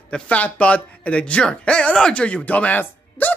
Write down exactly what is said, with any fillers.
the fat butt, and the jerk. Hey, I'm not a jerk, you dumbass.